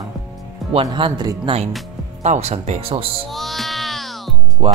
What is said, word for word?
one hundred nine thousand pesos.